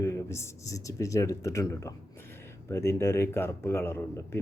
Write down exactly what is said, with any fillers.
വികസിപ്പിച്ചെടുത്തിട്ടുണ്ട് കേട്ടോ. അപ്പോൾ ഇതിൻ്റെ ഒരു കറുപ്പ് കളറുണ്ട്.